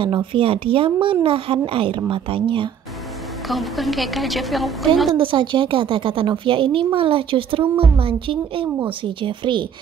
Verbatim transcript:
Novia, dia menahan air matanya. Kamu bukan kayak Kak Jeff yang aku kenal. Dan tentu saja kata-kata Novia ini malah justru memancing emosi Jeffrey.